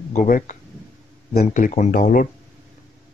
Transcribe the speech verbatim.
Go back, then click on download.